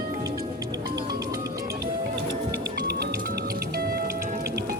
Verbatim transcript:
(no speech)